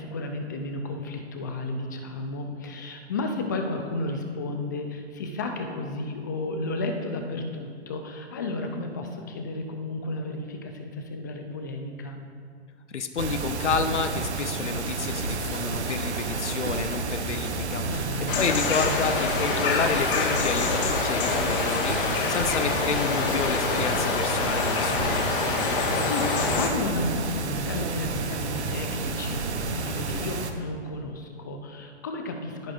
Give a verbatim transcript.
sicuramente meno conflittuale, diciamo. Ma se poi qualcuno risponde: "Si sa che è così" o "L'ho letto dappertutto", allora come posso chiedere comunque una verifica senza sembrare polemica? Rispondi con calma che spesso le notizie si diffondono per ripetizione, non per verifica. E poi ricorda che controllare le fonti aiuta tutti a rispondere, senza mettere in dubbio l'esperienza personale di nessuno. Tecnici che io non conosco, come capisco